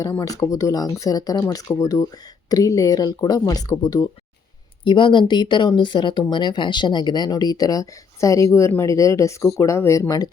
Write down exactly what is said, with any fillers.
ಥರ ಮಾಡಿಸ್ಕೋಬೋದು, ಲಾಂಗ್ ಸರ ಥರ ಮಾಡಿಸ್ಕೋಬೋದು, ತ್ರೀ ಲೇಯರಲ್ಲಿ ಕೂಡ ಮಾಡಿಸ್ಕೋಬೋದು. ಇವಾಗಂತೂ ಈ ಥರ ಒಂದು ಸರ ತುಂಬಾ ಫ್ಯಾಷನ್ ಆಗಿದೆ ನೋಡಿ. ಈ ಥರ ಸ್ಯಾರಿಗೂ ವೇರ್ ಮಾಡಿದ್ದಾರೆ, ಡ್ರೆಸ್ಗೂ ಕೂಡ ವೇರ್ ಮಾಡಿ